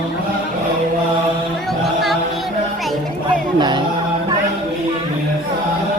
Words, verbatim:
ไหน